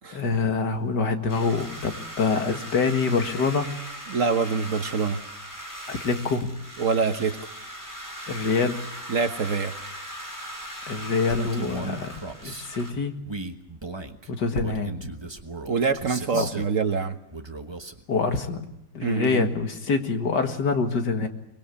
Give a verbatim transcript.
آه، لهوي الواحد دماغه. طب آه، اسباني، برشلونة؟ لا برضه مش برشلونة. اتلتيكو؟ ولا اتلتيكو. الريال؟ لعب في الريال. الريال والسيتي وتوتنهام. ولعب كمان في ارسنال، يلا يا عم. وارسنال. الريال والسيتي وارسنال وتوتنهام.